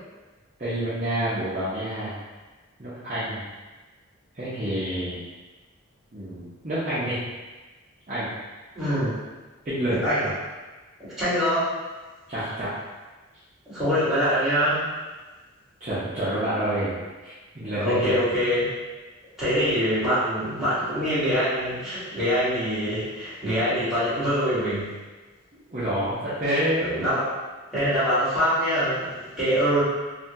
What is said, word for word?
Tây Ban Nha, Bồ Đào Nha, nước Anh. Thế thì nước Anh đi. Anh. Ừ. Ít người Anh à? Chắc chưa? Chắc chắc. Số liệu cái lại nhá. Chuẩn chuẩn đô la rồi. Ok ok. Thế thì bạn bạn cũng nghe về anh. Về anh thì về anh thì toàn những mơ về mình. Ui dồi, thật thế. Đáp, đây là đáp án Pháp nhá. Kê ơn.